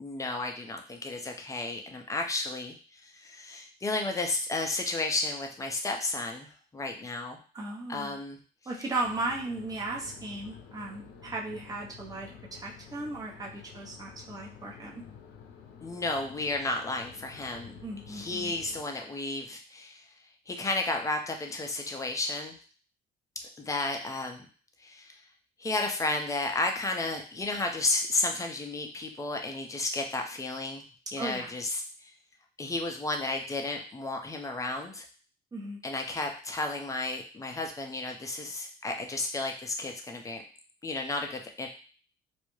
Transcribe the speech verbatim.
No, I do not think it is okay, and I'm actually dealing with this, uh, situation with my stepson right now. Oh. Um Well, if you don't mind me asking, um, have you had to lie to protect him, or have you chose not to lie for him? No, we are not lying for him. Mhm. He's the one that we've he kinda got wrapped up into a situation that, um he had a friend that I kinda you know how just sometimes you meet people and you just get that feeling, you Oh, know, yeah. just he was one that I didn't want him around, Mhm. and I kept telling my my husband, you know, "This is I I just feel like this kid's gonna be, you know, not a good fit